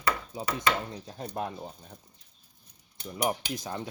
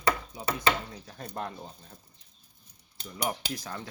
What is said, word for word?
รอบที่สองนี่จะให้บานออกนะครับส่วนรอบที่สามจะ